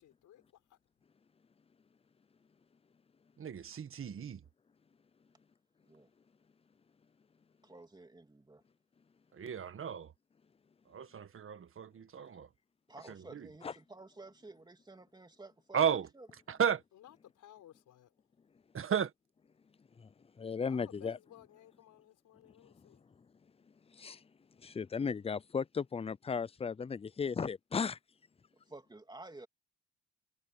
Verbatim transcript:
Shit, three o'clock. Nigga, C T E. Yeah. Closed head injury, bro. Yeah, I know. I was trying to figure out what the fuck you talking about. Power slap. You ain't hit the power slap shit where they stand up there and slap the fuck oh. out. Not the power slap. Hey, that nigga got. Shit, that nigga got fucked up on that power slap. That nigga head said, "Bah." Fuck his eye up.